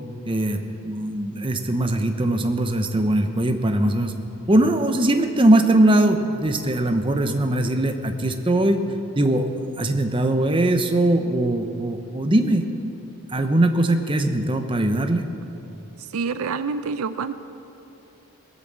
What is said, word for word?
eh, mm, este, un masajito en los hombros, este, o en el cuello para más o menos. O no, o simplemente nomás estar a un lado, este, a lo mejor es una manera de decirle, aquí estoy, digo, ¿has intentado eso? O, o, o dime, ¿alguna cosa que has intentado para ayudarle? Sí, realmente yo cuando